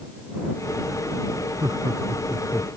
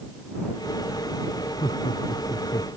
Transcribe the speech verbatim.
(no speech)